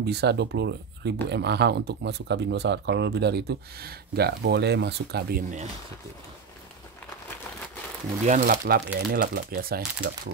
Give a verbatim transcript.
bisa dua puluh ribu mAh untuk masuk kabin pesawat. Kalau lebih dari itu nggak boleh masuk kabin ya. Kemudian lap-lap ya, ini lap-lap biasa ya, nggak perlu